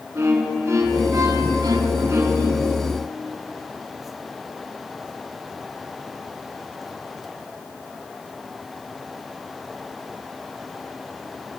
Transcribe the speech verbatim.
(no speech)